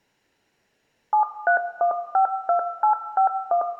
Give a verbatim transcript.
(no speech)